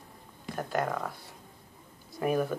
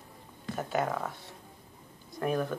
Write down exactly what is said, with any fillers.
cut that off. So now you're left with